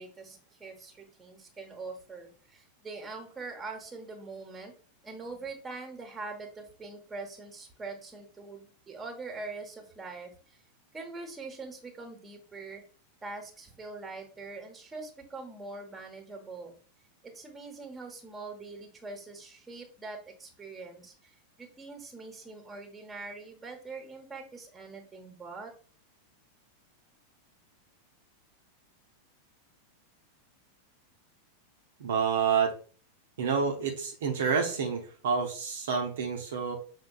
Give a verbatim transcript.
greatest gifts routines can offer. They anchor us in the moment, and over time, the habit of being present spreads into the other areas of life. Conversations become deeper, tasks feel lighter, and stress become more manageable. It's amazing how small daily choices shape that experience. Routines may seem ordinary, but their impact is anything but. But you know, it's interesting how something so